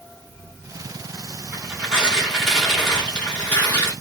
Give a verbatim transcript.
(no speech)